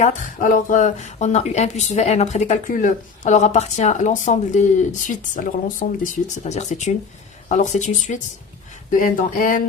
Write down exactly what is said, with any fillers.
quatre. Alors, euh, on a eu un plus V N après des calculs. Alors, appartient l'ensemble des suites. Alors, l'ensemble des suites, c'est-à-dire c'est une. Alors, c'est une suite de n dans n.